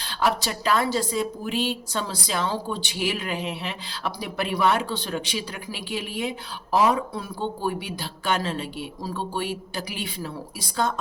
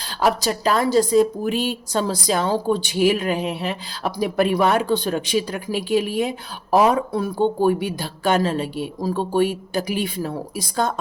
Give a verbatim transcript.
आप चट्टान जैसे पूरी समस्याओं को झेल रहे हैं अपने परिवार को सुरक्षित रखने के लिए, और उनको कोई भी धक्का न लगे, उनको कोई तकलीफ न हो, इसका